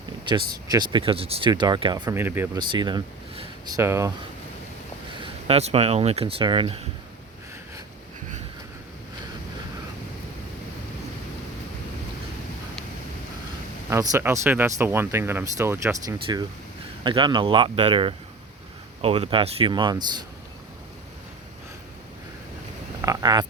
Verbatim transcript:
just just because it's too dark out for me to be able to see them. So that's my only concern. I'll say, I'll say that's the one thing that I'm still adjusting to. I've gotten a lot better over the past few months. Uh,